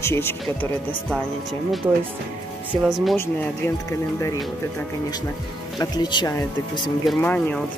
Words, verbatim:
Чечки, которые достанете. Ну, то есть всевозможные адвент-календари. Вот это, конечно, отличает, допустим, Германию от